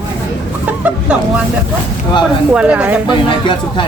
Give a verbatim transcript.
ต้องวางแบบคนควรหลายเกี่ยวสุดท้าย